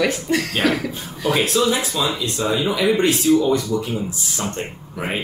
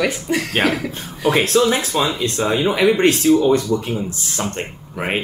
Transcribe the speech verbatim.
Yeah. Okay, so next one is, uh, you know, everybody's still always working on something, right?